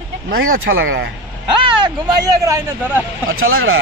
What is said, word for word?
नहीं अच्छा लग रहा है। हाँ घुमाइए थोड़ा। अच्छा लग रहा है।